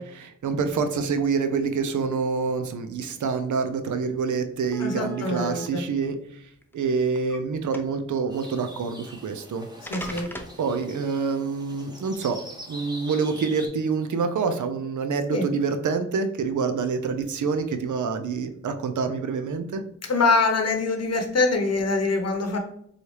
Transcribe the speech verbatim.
non per forza seguire quelli che sono, insomma, gli standard, tra virgolette, i grandi Esattamente. classici, e mi trovi molto, molto d'accordo su questo. Sì, sì. Poi, ehm, non so, mm, volevo chiederti un'ultima cosa, un aneddoto Sì. divertente che riguarda le tradizioni che ti va di raccontarmi brevemente? Ma l'aneddoto divertente mi viene da dire quando fa